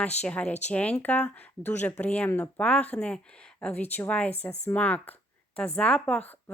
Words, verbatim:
ще гаряченька, дуже приємно пахне, відчувається смак та запах.